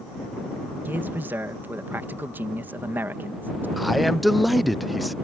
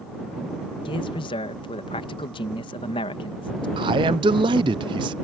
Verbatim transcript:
He is reserved for the practical genius of Americans. I am delighted, he said.